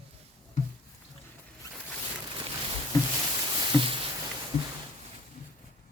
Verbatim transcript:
(no speech)